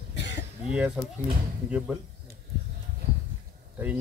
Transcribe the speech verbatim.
di yeesal suñu njëbbal